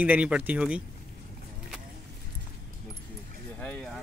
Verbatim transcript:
देनी पड़ती होगी। देखिए ये है यहाँ